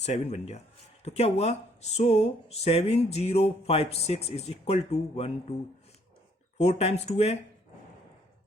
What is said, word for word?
Seven बन गया। तो क्या हुआ, so seven zero five six is equal to one two, four times to है